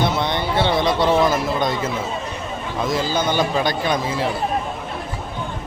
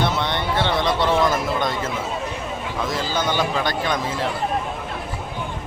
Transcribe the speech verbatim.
ഭയങ്കര വില കുറവാണ് ഇന്നിവിടെ വിൽക്കുന്നത്. അത് എല്ലാം നല്ല പിടയ്ക്കണ മീനുകൾ.